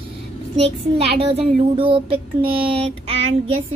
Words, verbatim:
snakes and ladders and Ludo, picnic and guess